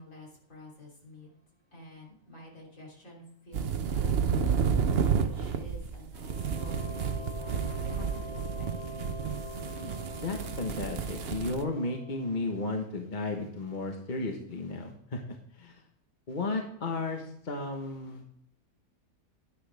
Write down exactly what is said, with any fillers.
less processed meat, and my digestion feels which is a nice. That's fantastic. You're making me want to dive into more seriously now. What are some